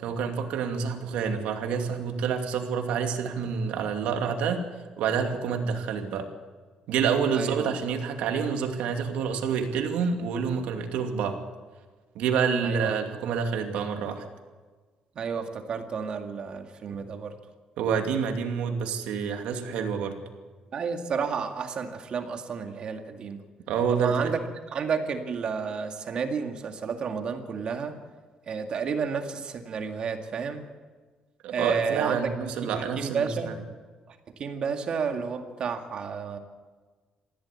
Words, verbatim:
هو كان مفكر ان صاحبه خان، فراح جاي صاحبه طلع في صف ورفع عليه السلاح من على الاقرع ده، وبعدها الحكومه اتدخلت بقى. جه الاول الضابط ايوه عشان يضحك عليهم، الضابط كان عايز ياخد هو الاثار ويقتلهم ويقول لهم كانوا بيقتلوا في بعض. جه بقى ال- ايوه الحكومه دخلت بقى مره واحده. ايوه افتكرت انا ال- الفيلم ده برضو. هو قديم قديم موت، بس احداثه حلوه برضه. هي الصراحة أحسن أفلام أصلا اللي هي القديمة. اه والله طبعا عندك انت. عندك ال- السنة دي مسلسلات رمضان كلها آه، تقريبا نفس السيناريوهات، فاهم؟ اه آه، فعلا عندك نفس حكي- ال- حكيم نفس باشا. الاسماء. حكيم باشا اللي هو بتاع